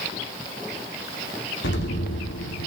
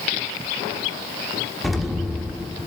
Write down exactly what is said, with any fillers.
(no speech)